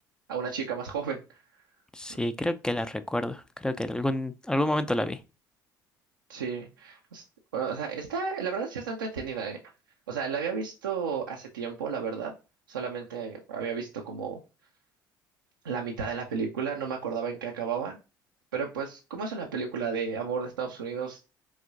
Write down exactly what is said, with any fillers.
a una chica más joven. Sí, creo que la recuerdo. Creo que en algún, algún momento la vi. Sí. Es- Bueno, o sea, está, la verdad sí está entretenida, ¿eh? O sea, la había visto hace tiempo, la verdad. Solamente había visto como la mitad de la película, no me acordaba en qué acababa. Pero pues, como es una película de amor de Estados Unidos,